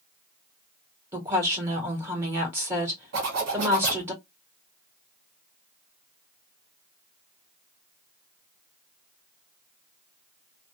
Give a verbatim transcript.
The questioner on coming out said, "The master does."